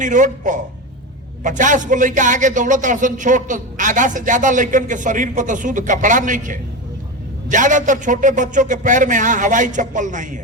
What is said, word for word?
Road पर पचास गो लड़का आगे दौड़त अड़सन छोट, तो आधा से ज्यादा लड़कन के शरीर पर तो शुद्ध कपड़ा नहीं है। ज्यादातर छोटे बच्चों के पैर में यहाँ हवाई चप्पल नहीं है।